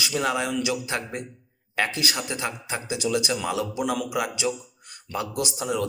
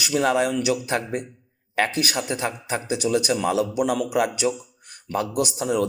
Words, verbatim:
লক্ষ্মীনারায়ণ যোগ থাকবে। একই সাথে থাকতে চলেছে মালব্য নামক রাজযোগ। ভাগ্যস্থানের